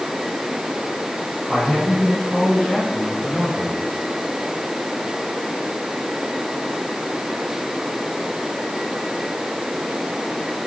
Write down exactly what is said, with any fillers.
I never been called out for nothing.